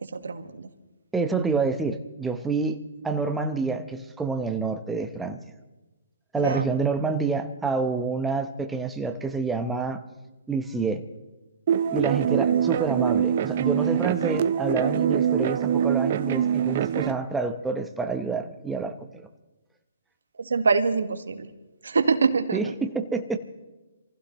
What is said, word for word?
Es otro mundo. Eso te iba a decir. Yo fui a Normandía, que es como en el norte de Francia, a la región de Normandía, a una pequeña ciudad que se llama Lisieux. Y la gente era súper amable. O sea, yo no sé francés, hablaba en inglés, pero ellos tampoco hablaban inglés, entonces usaban traductores para ayudar y hablar conmigo. Eso en París es imposible. Sí.